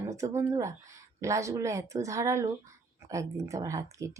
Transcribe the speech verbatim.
জানো তো বন্ধুরা, গ্লাসগুলো এত ধারালো, একদিন তো আমার হাত কেটে